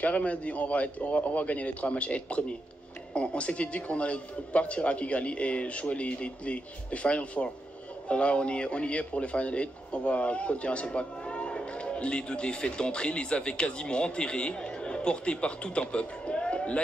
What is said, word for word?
carrément dit on va, être, on va, on va gagner les trois matchs et être premier. On, on s'était dit qu'on allait partir à Kigali et jouer les, les, les, les Final Four. Là, on y, est, on y est pour les Final Eight. On va continuer à se battre. Les deux défaites d'entrée les avaient quasiment enterrés, portés par tout un peuple.